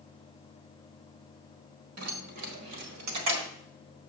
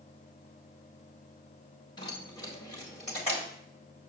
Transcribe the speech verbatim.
(no speech)